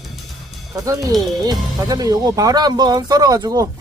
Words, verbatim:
가자미 가자미 요거 바로 한번 썰어가지고